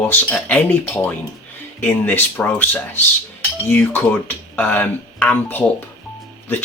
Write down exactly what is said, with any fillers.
At any point in this process, you could um, amp up